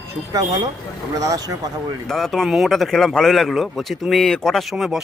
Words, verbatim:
স্যুপটা ভালো, আমরা দাদার সঙ্গে কথা বলে নিই। দাদা তোমার মোমোটা তো খেলাম, ভালোই লাগলো। বলছি তুমি কটার সময় বস?